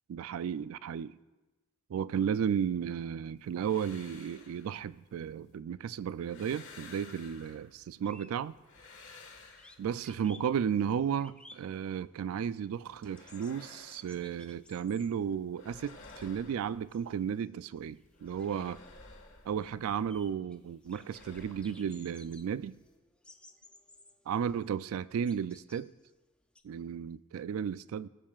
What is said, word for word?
ده حقيقي، ده حقيقي. هو كان لازم آه، في الأول ي- يضحي ب- بالمكاسب الرياضية في بداية الاستثمار بتاعه، بس في مقابل إن هو آه، كان عايز يضخ فلوس آه، تعمل له أسيت في النادي، يعلي قيمة النادي التسويقية. اللي هو أول حاجة عملوا مركز تدريب جديد لل- للنادي، عملوا توسعتين للاستاد، من تقريبا الاستاد